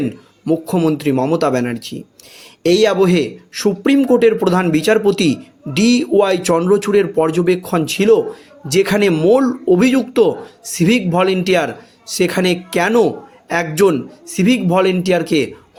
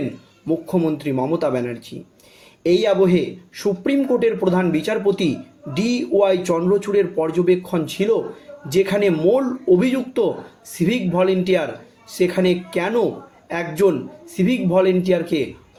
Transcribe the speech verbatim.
মুখ্যমন্ত্রী মমতা ব্যানার্জি। এই আবহে সুপ্রিম কোর্টের প্রধান বিচারপতি ডি ওয়াই চন্দ্রচূড়ের পর্যবেক্ষণ ছিল, যেখানে মূল অভিযুক্ত সিভিক ভলেন্টিয়ার, সেখানে কেন একজন সিভিক ভলেন্টিয়ারকে